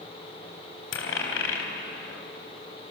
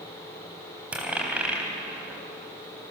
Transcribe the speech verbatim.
(no speech)